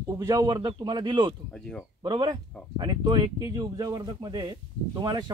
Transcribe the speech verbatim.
उपजाऊ वर्धक तुम्हाला दिलं होतं, बरोबर आहे? आणि तो एक केजी उपजाऊ वर्धक मध्ये तुम्हाला